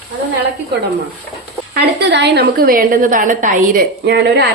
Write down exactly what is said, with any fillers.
അതൊന്ന് ഇളക്കി കൊടുമ്മ. അടുത്തതായി നമുക്ക് വേണ്ടുന്നതാണ് തൈര്. ഞാനൊരു